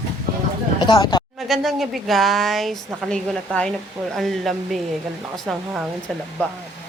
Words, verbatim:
Ito, ito. Magandang gabi guys. Nakaligo na tayo na full. Ang lamig. Ang lakas ng hangin sa labas.